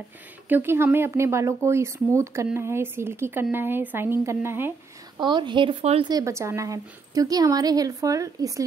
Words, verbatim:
क्योंकि हमें अपने बालों को स्मूथ करना है, सिल्की करना है, शाइनिंग करना है और हेयर फॉल से बचाना है। क्योंकि हमारे हेयर फॉल इसलिए